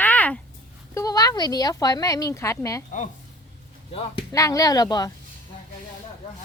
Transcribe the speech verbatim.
อ่ะคือว่าว่างไปดีเอาฝอยแม่มิงคัดไหมล้างแล้วเหรอบ่